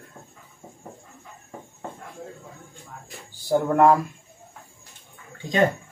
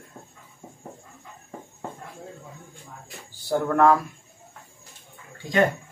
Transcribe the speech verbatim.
सर्वनाम, ठीक है।